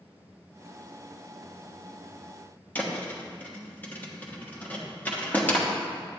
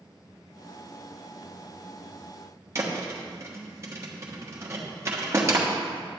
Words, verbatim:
(no speech)